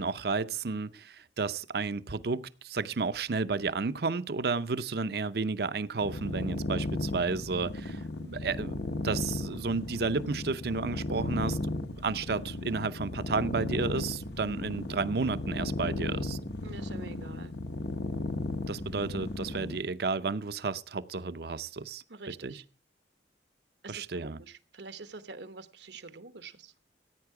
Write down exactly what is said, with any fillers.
auch reizen, dass ein Produkt, sage ich mal, auch schnell bei dir ankommt? Oder würdest du dann eher weniger einkaufen, wenn jetzt beispielsweise, äh, das so 'n dieser Lippenstift, den du angesprochen hast, anstatt innerhalb von 'n paar Tagen bei dir ist, dann in drei Monaten erst bei dir ist? Mir ist ja mir egal. Das bedeutet, das wäre dir egal, wann du's hast, Hauptsache du hast es, richtig? Richtig. Es ist Verstehe. komisch. Vielleicht ist das ja irgendwas Psychologisches.